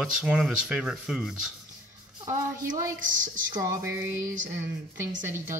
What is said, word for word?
What's one of his favorite foods? Uh, he likes strawberries and things that he does